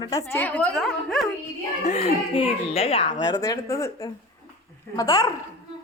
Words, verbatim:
Test ചെയ്യിപ്പിച്ചതാ. ഇല്ല, ഞാൻ വെറുതെ എടുത്തത്. മദർ